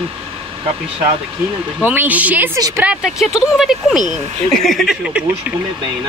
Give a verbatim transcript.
caprichado aqui, né? Vamos encher esses poder... pratos aqui, todo mundo vai ter que comer, hein? Todo mundo encher o bucho e comer bem, né?